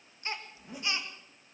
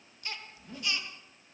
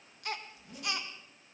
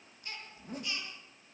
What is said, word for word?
(no speech)